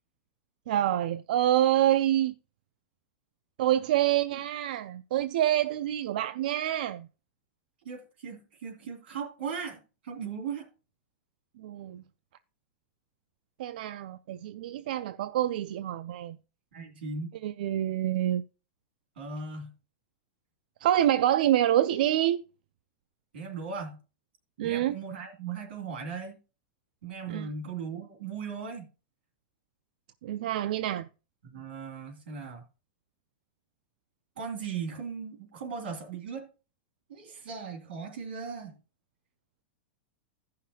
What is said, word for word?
Trời ơi, tôi chê nha, tôi chê tư duy của bạn nha. Khiếp khiếp khiếp khiếp khóc quá, khóc búa quá. Ừ. Xem nào, để chị nghĩ xem là có câu gì chị hỏi mày. Hai chín. Ừ. ờ Không thì mày có gì mày đố chị đi. em đố à? Em có Ừ. một hai một hai câu hỏi đây, nghe một Ừ. câu đố cũng vui thôi. Làm sao như nào? Ờ, xem nào. Con gì không không bao giờ sợ bị ướt? Úi giời, khó chưa?